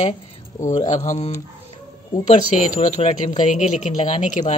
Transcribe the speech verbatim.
है। और अब हम ऊपर से थोड़ा थोड़ा ट्रिम करेंगे, लेकिन लगाने के बाद